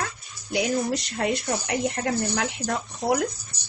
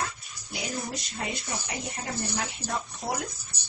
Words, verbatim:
لانه مش هيشرب اي حاجه من الملح ده خالص.